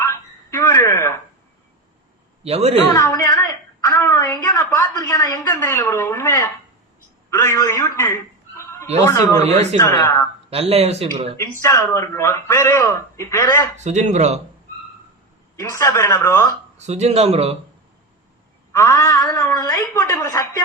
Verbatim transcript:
இவரு எவரு நான் உன்னை ஆனா ஆனா எங்க நான் பாத்துர்க்கேன் நான் எங்க தெரியல bro உண்மை bro இவர் யூடியூப் யோசி bro யோசி bro நல்ல யோசி bro இன்ஸ்டால வருவார் bro பேரு பேரு சுஜின் bro இன்ஸ்டா பேர் என்ன bro சுஜின் தான் bro ஆ அதுல அவன லைக் போட்டு bro சத்தியம்